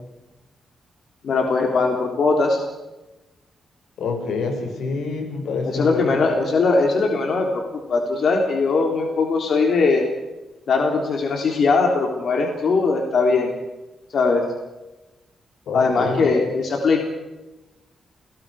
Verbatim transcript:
Me la puedes ir pagando por cuotas. Ok, así sí, me parece Eso es lo que menos, bien. eso es lo, eso es lo que menos me preocupa. Tú sabes que yo muy poco soy de dar una cotización así fiada, pero como eres tú, está bien, ¿sabes? Ok, Además que esa, apli-